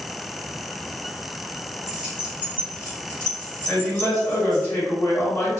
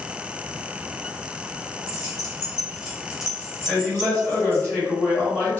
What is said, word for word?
And he lets Ugo take away all my